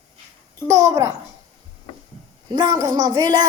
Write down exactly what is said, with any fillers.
Dobra. Bramkarz ma wylew.